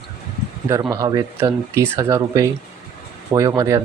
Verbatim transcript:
दरमहा वेतन तीस हजार रुपये, वयोमर्यादा